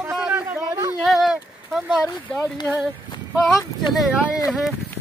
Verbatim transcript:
हमारी गाड़ी है, हमारी गाड़ी है, हम चले आए हैं।